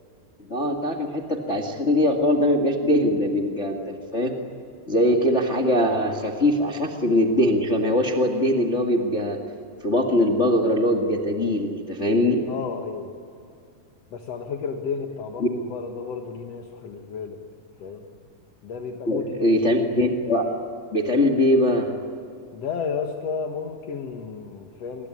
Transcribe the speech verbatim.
اه انت عارف الحته بتاع الشهاده دي الحوار ده ما بيبقاش دهن، ده بيبقى انت فاهم زي كده حاجه خفيف اخف من الدهن شويه، ما هوش هو الدهن اللي هو بيبقى في بطن البقره اللي هو بيبقى تقيل، انت فاهمني؟ اه ايوه. بس على فكرة الدهن بتاع بطن البقرة ده برضه ليه ناس، وخلي بالك، فاهم؟ ده بيبقى متعب بيتعمل شوية. بيه بقى؟ بيتعمل بيه بقى؟ ده يا اسطى ممكن، فاهم؟